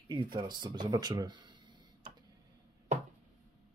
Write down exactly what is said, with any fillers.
I teraz sobie zobaczymy.